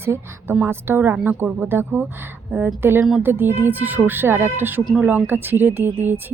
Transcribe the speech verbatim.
তো মাছটাও রান্না করব। দেখো তেলের মধ্যে দিয়ে দিয়েছি সর্ষে আর একটা শুকনো লঙ্কা ছিঁড়ে দিয়ে দিয়েছি।